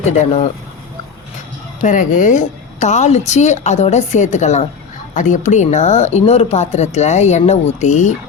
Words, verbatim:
எடுத்துடணும். பிறகு தாளித்து அதோட சேர்த்துக்கலாம். அது எப்படின்னா, இன்னொரு பாத்திரத்தில் எண்ணெய் ஊற்றி